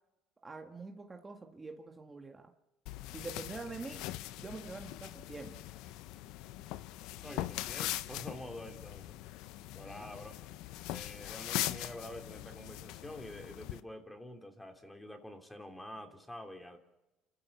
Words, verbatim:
a muy pocas cosas y es porque son obligados. Si dependieran de mí, yo me quedaba en mi casa siempre. Oye, bien, somos dos entonces. Hola, bro. Eh, realmente es muy agradable tener esta conversación y de este tipo de preguntas. O sea, si nos ayuda a conocernos más, tú sabes, y a